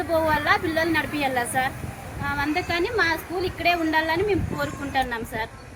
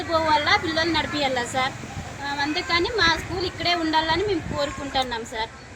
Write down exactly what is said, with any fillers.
పోవాలా పిల్లలు నడిపియాలా సార్, అందుకని మా స్కూల్ ఇక్కడే ఉండాలని మేము కోరుకుంటున్నాం సార్.